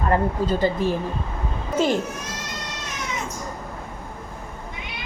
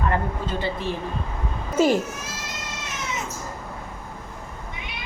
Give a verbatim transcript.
আর আমি পুজোটা দিয়ে নিই।